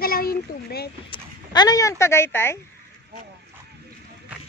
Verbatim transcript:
Galaw yung tubig. Ano yun, Tagaytay? Oo.